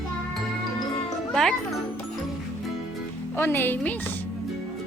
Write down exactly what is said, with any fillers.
Bak. O neymiş?